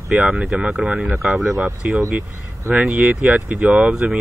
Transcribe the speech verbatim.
पे आपने जमा करवानी, नाकाबिले वापसी होगी। फ्रेंड ये थी आज की जॉब्स।